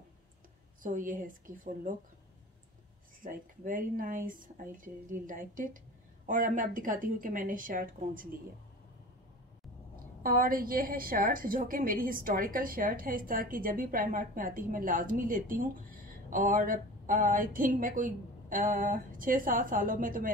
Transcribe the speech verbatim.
सो ये है इसकी full look, it's like very nice, I really liked it. और अब मैं अब दिखाती हूँ कि मैंने शर्ट कौन सी ली है। और ये है शर्ट जो कि मेरी हिस्टोरिकल शर्ट है, इस तरह की जब भी प्राइमार्क में आती है मैं लाजमी लेती हूँ। और आई थिंक मैं कोई छः सात सालों में तो मैं